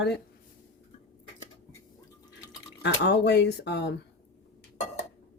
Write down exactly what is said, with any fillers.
it. I always um